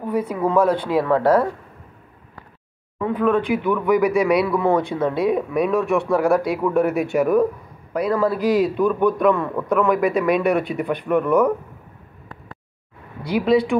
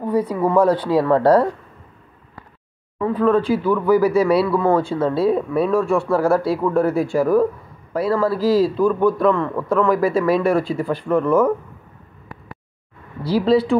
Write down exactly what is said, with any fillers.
Facing గుమ్మాలు వచ్చినాయి అనమాట. గ్రౌండ్ ఫ్లోర్ వచ్చి తూర్పు వైపు అయితే మెయిన్ గుమ్మం వచ్చిందండి. మెయిన్ డోర్ చూస్తున్నారు కదా, టేక్ వుడ్ డోర్ అయితే ఇచ్చారు. పైన మనకి తూర్పు ఉత్తరం ఉత్తరం వైపు అయితే మెయిన్ డోర్ వచ్చింది ఫస్ట్ ఫ్లోర్లో. G plus two